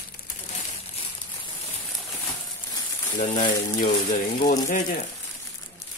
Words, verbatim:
Lần này nhiều giày đánh gôn thế chứ.